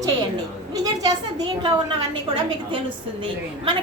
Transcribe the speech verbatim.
చేయండి. విజిట్ చేస్తే దీంట్లో ఉన్నవన్నీ కూడా మీకు తెలుస్తుంది. మన